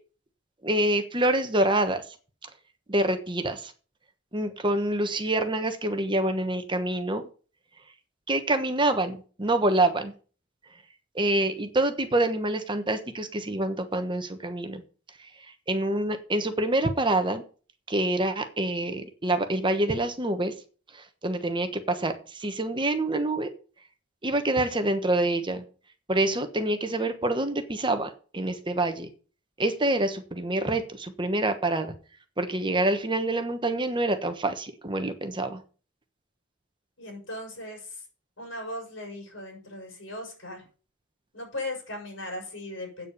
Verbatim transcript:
Eh, flores doradas, derretidas, mm, con luciérnagas que brillaban en el camino, que caminaban, no volaban, eh, y todo tipo de animales fantásticos que se iban topando en su camino. En, una- en su primera parada, que era eh, la- el Valle de las Nubes, donde tenía que pasar, si se hundía en una nube, iba a quedarse dentro de ella. Por eso tenía que saber por dónde pisaba en este valle. Este era su primer reto, su primera parada, porque llegar al final de la montaña no era tan fácil como él lo pensaba. Y entonces una voz le dijo dentro de sí, Oscar, no puedes caminar así de, pe-